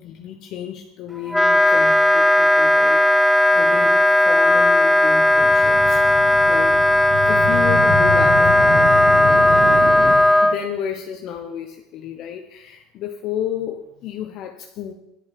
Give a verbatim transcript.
completely changed the way we connect with people, right? The way we form and maintain friendships. Like, if you were to go as of now, then versus now, basically, right? Before you had school